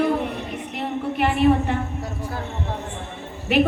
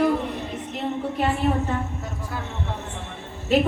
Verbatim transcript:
इसलिए उनको क्या नहीं होता। देखो